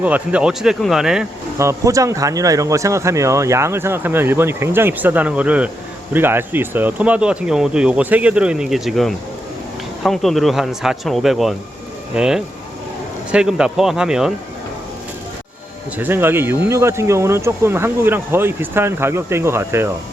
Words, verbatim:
것 같은데 어찌됐건 간에 어, 포장 단위나 이런 걸 생각하면 양을 생각하면 일본이 굉장히 비싸다는 거를 우리가 알 수 있어요. 토마토 같은 경우도 요거 세 개 들어있는 게 지금 한국 돈으로 한 사천오백 원 예, 세금 다 포함하면. 제 생각에 육류 같은 경우는 조금 한국이랑 거의 비슷한 가격대인 것 같아요.